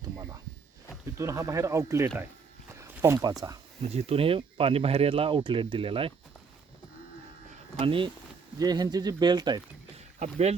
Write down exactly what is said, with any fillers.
तुम्हाला इथून हा बाहेर आउटलेट आहे पंपाचा, म्हणजे इथून हे पाणी बाहेर यायला आउटलेट दिलेला आहे. आणि जे ह्यांचे जे बेल्ट आहेत, हा बेल्ट